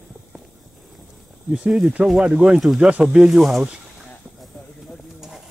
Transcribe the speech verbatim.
You see the trouble what they're going to just for build your house?